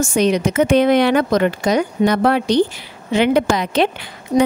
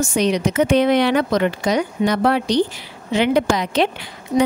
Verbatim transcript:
செய்கிறதுக்கு தேவையான பொருட்கள் நபாட்டி ரெண்டு பேக்கெட், இந்த